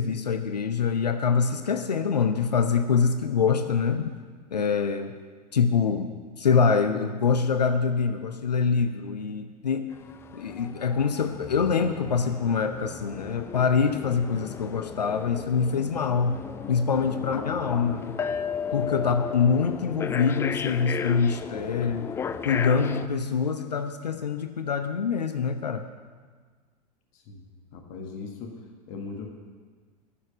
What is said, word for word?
serviço à igreja e acaba se esquecendo, mano, de fazer coisas que gosta, né? É, tipo, sei lá, eu gosto de jogar videogame, eu gosto de ler livro e, te- e é como se eu, eu lembro que eu passei por uma época assim, né? Eu parei de fazer coisas que eu gostava e isso me fez mal, principalmente pra minha alma, porque eu tava muito The next envolvido no station serviço do is ministério, Fort cuidando de Cass. pessoas e tava esquecendo de cuidar de mim mesmo, né, cara? Sim, rapaz, isso é muito